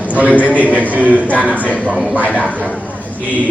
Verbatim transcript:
โซเลนเทคนิคเนี่ยคือการอักเสบของปลายดาบครับที่